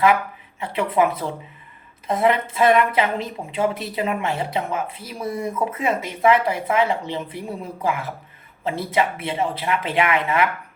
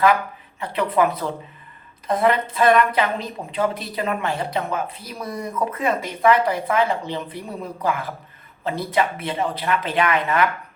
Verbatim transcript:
ครับนักชกฟอร์มสดถ้าถ้ารักจังวันนี้ผมชอบที่เจ้าน็อตใหม่ครับจังหวะฝีมือครบเครื่องเตะซ้ายต่อยซ้ายหลักเหลี่ยมฝีมือมือกว่าครับวันนี้จะเบียดเอาชนะไปได้นะครับ